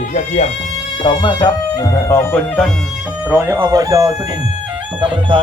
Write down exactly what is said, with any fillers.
ยอดเยี่ยมขอบคุณมากครับขอบคุณท่านรองนายกอบจสุรินทร์ท่านประธาน